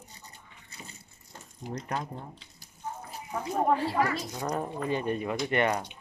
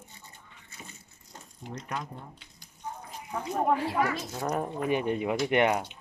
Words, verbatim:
mới cá đó. Đó, bây giờ chỉ vào thế à?